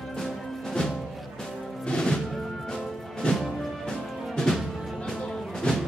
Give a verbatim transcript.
(no speech)